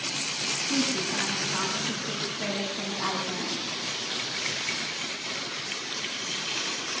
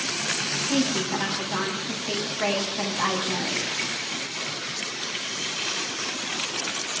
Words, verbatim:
Thank you sa Amazon to stay spray sanitizer.